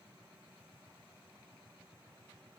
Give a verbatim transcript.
(no speech)